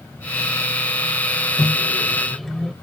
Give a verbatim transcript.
(no speech)